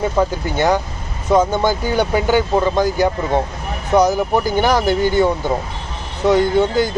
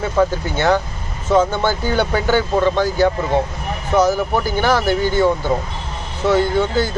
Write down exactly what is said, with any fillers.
பார்த்துருப்பீங்க. ஸோ அந்த மாதிரி டிவியில் பென்ட்ரைவ் போடுற மாதிரி கேப் இருக்கும். ஸோ அதில் போட்டிங்கன்னா அந்த வீடியோ வந்துடும். ஸோ இது வந்து இது